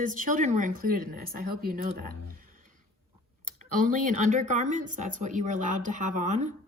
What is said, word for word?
His children were included in this. I hope you know that. Only in undergarments, that's what you were allowed to have on.